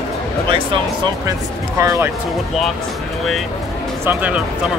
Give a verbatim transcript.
Like some some prints require like two wood blocks in a way. Sometimes some are